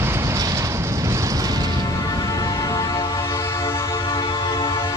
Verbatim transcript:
(no speech)